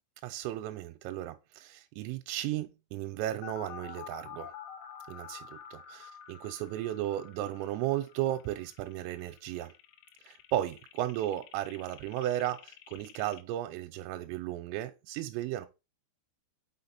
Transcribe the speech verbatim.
Assolutamente. Allora, i ricci in inverno vanno in letargo, innanzitutto. In questo periodo dormono molto per risparmiare energia. Poi, quando arriva la primavera, con il caldo e le giornate più lunghe, si svegliano.